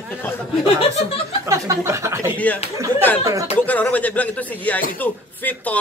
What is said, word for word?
langsung langsung buka. Iya, bukan bukan orang banyak bilang itu C G I, itu Victor.